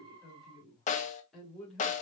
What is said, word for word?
of you and would have